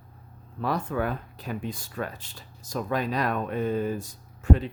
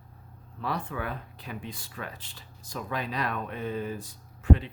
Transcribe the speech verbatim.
Mothra can be stretched. So right now it is pretty